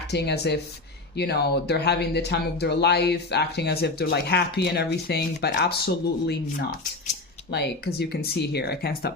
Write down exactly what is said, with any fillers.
acting as if, you know, they're having the time of their life, acting as if they're like happy and everything, but absolutely not. Like, because you can see here, I can't stop